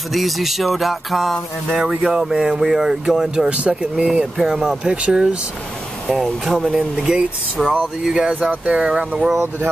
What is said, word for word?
for the easy show dot com, and there we go, man. We are going to our second meeting at Paramount Pictures and coming in the gates for all of you guys out there around the world that have